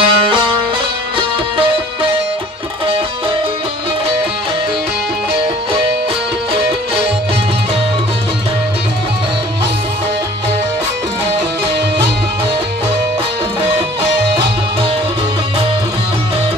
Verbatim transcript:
(no speech)